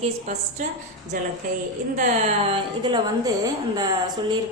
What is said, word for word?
Is first ஜலகை. இந்த இதில் வந்து இந்த சொல்லியிருக்க